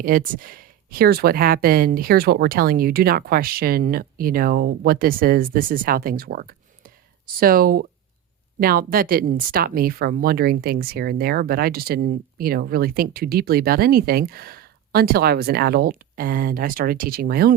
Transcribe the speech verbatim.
It's here's what happened. Here's what we're telling you. Do not question, you know, what this is. This is how things work. So now that didn't stop me from wondering things here and there, but I just didn't, you know, really think too deeply about anything until I was an adult and I started teaching my own